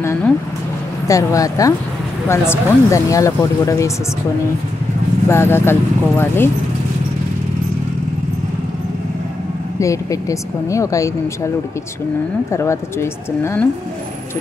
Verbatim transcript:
నేను తర్వాత one spoon ధనియాల పొడి కూడా వేసేసుకొని బాగా కలుపుకోవాలి. ప్లేట్ పెట్టేసుకొని ఒక ఐదు నిమిషాలు ఉడికించుకున్నాను. తర్వాత చూపిస్తున్నాను.